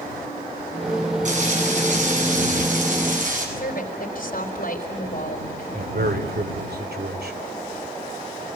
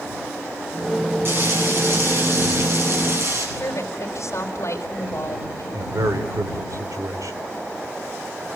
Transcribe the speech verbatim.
Soft light from the ball. Very critical situation.